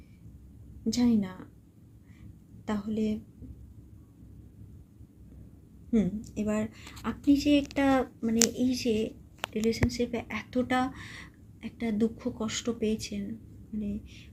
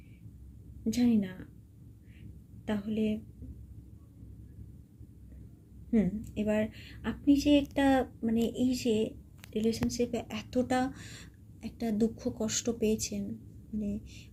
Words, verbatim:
জানি না। তাহলে হুম এবার আপনি যে একটা মানে এই যে রিলেশনশিপে এতটা একটা দুঃখ কষ্ট পেয়েছেন, মানে